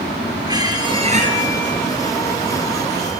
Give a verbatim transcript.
(no speech)